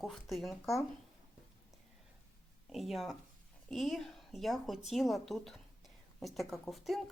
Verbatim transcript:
ковтинка. Я, і я хотіла тут ось така ковтинка.